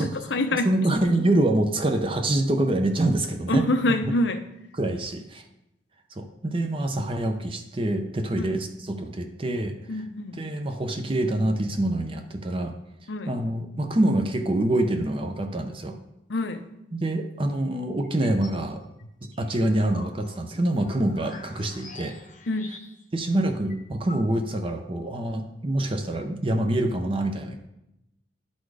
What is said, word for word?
早い。本当に夜はもう疲れてはちじとかぐらい寝ちゃうんですけどね。はいはい。暗いし。そう。で、まあ朝早起きして、で、トイレ外出て、うん、で、まあ星綺麗だなっていつものようにやってたら、うん、あの、まあ、雲が結構動いてるのが分かったんですよ。はい。で、あの、大きな山があっち側にあるのは分かってたんですけど、まあ雲が隠していて、うん。で、しばらく、まあ、雲動いてたから、こう、ああ、もしかしたら山見えるかもな、みたいな